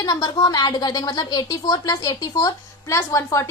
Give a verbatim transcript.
number को हम add कर देंगे, मतलब eighty four plus eighty four plus one forty